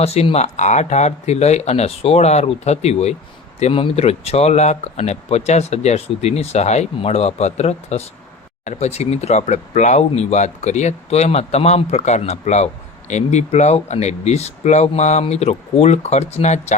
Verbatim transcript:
મશીનમાં આઠ હારથી લઈ અને સોળ હારું થતી હોય તેમાં મિત્રો છ લાખ અને પચાસ હજાર સુધીની સહાય મળવાપાત્ર થશે. ત્યાર પછી મિત્રો આપણે પ્લાવની વાત કરીએ તો એમાં તમામ પ્રકારના પ્લાવ, એમબી પ્લાવ અને ડિસ્ક પ્લાવમાં મિત્રો કુલ ખર્ચના